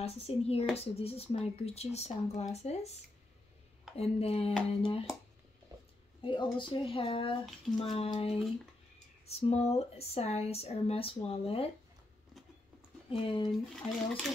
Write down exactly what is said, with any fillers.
glasses in here. So this is my Gucci sunglasses, and then I also have my small size Hermes wallet, and I also